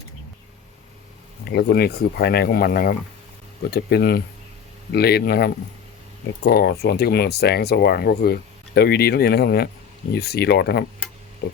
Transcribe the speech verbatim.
แล้วก็นี่คือภายในของมันนะครับก็จะเป็นเลนส์นะครับแล้วก็ส่วนที่กำเนิดแสงสว่างก็คือ แอล อี ดี นั่นเองนะครับเนี่ยมีสี่หลอดนะครับ